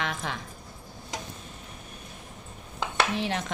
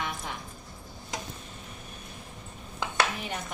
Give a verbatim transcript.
ค่ะนี่นะคะ